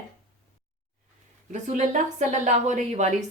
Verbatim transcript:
रसूलुल्लाह सल्लल्लाहु अलैहि वसल्लम